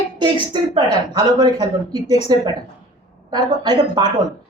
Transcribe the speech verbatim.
টেক্সটের প্যাটার্ন ভালো করে খেয়াল করুন কি টেক্সটের প্যাটার্ন তারপর এটা বাটন